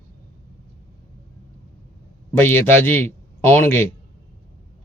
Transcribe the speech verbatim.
ਭਈਏ ਤਾਂ ਜੀ ਆਉਣਗੇ।